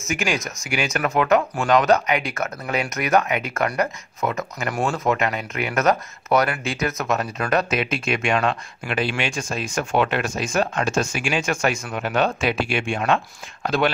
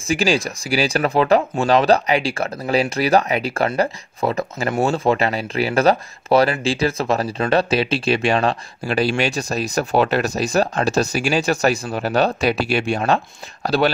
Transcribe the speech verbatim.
Signature സിഗ്നേച്ചറിൻ്റെ photo, മൂന്നാമത് I D card, നിങ്ങൾ entry ചെയ്ത ഐ ഡി കാർഡിൻ്റെ ഫോട്ടോ. അങ്ങനെ മൂന്ന് ഫോട്ടോ ആണ് എൻട്രി ചെയ്യേണ്ടത്. അപ്പോൾ ഓരോ ഡീറ്റെയിൽസ് പറഞ്ഞിട്ടുണ്ട്. തേർട്ടി കെ ബി ആണ് നിങ്ങളുടെ ഇമേജ് സൈസ്, ഫോട്ടോയുടെ സൈസ്. അടുത്ത സിഗ്നേച്ചർ സൈസ് എന്ന് പറയുന്നത് തേർട്ടി കെ ബി ആണ്. അതുപോലെ